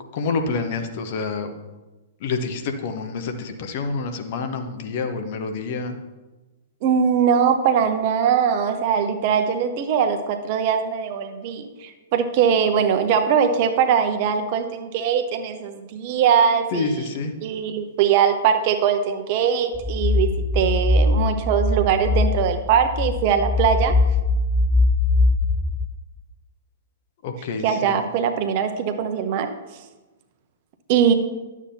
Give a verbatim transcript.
¿Cómo lo planeaste? O sea, ¿les dijiste con un mes de anticipación, una semana, un día o el mero día? No, para nada, o sea, literal, yo les dije y a los cuatro días me devolví, porque, bueno, yo aproveché para ir al Golden Gate en esos días Sí, sí, y, sí. y fui al parque Golden Gate y visité muchos lugares dentro del parque y fui a la playa, Okey, que sí. allá fue la primera vez que yo conocí el mar. Y